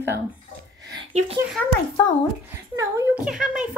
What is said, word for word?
phone. You can't have my phone. No, you can't have my phone.